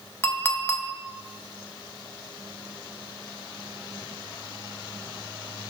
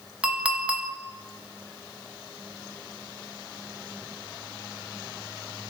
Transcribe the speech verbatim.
(no speech)